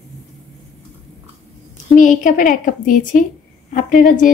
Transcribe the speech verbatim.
আমি এই কাপের এক কাপ দিয়েছি, আপনারা যে